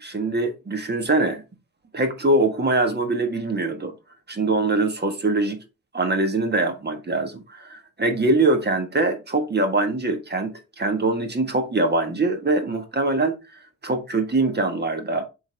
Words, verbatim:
Şimdi düşünsene, pek çoğu okuma yazma bile bilmiyordu. Şimdi onların sosyolojik analizini de yapmak lazım. E geliyor kente, çok yabancı. Kent, kent onun için çok yabancı ve muhtemelen çok kötü imkanlarda